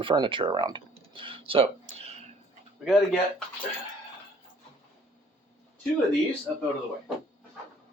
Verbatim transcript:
furniture around. So we got to get two of these up out of the way.